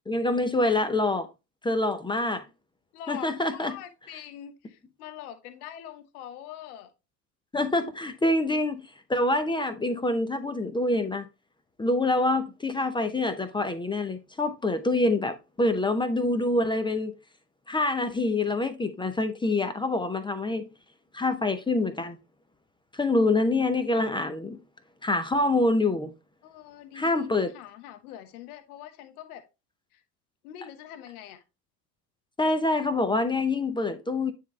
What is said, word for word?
งั้นก็ไม่ช่วยแล้ว หลอก เธอหลอกมาก หลอกมากจริง มาหลอกกันได้ลงคอเวอร์ จริง ๆ แต่ว่าเนี่ยเป็นคน ถ้าพูดถึงตู้เย็นนะ รู้แล้วว่าที่ค่าไฟขึ้นอาจจะเพราะไอ้นี่แน่เลย ชอบเปิดตู้เย็นแบบเปิดแล้วมาดู ๆ อะไรเป็น ห้า นาที แล้วไม่ปิดมันสักทีอะ เขาบอกว่ามันทำให้ค่าไฟขึ้นเหมือนกัน เพิ่งรู้นะเนี่ย นี่กำลังอ่านหาข้อมูลอยู่ เออ ดี ห้ามเปิด หา หาเผื่อฉันด้วย เพราะว่าฉันก็แบบ ไม่รู้จะทำยังไงอะ ใช่ ๆ เขาบอกว่าเนี่ยยิ่งเปิดตู้